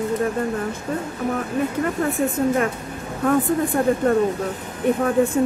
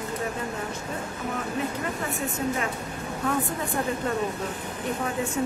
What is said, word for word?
Danışdı. Amma məhkəmə prosesində hansı vəsadətlər oldu? İfadəsində